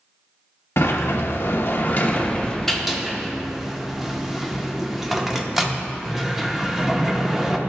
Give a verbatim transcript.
(no speech)